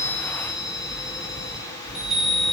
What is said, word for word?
(no speech)